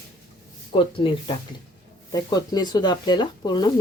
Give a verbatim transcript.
कोथिंबीर टाकली. तर कोथिंबीरसुद्धा आपल्याला पूर्ण